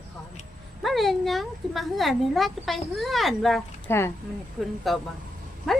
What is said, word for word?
มาเรียนยังจะมาเฮือนนี่ล่ะจะไปเฮือนว่ะค่ะมันเพิ่นก็บ่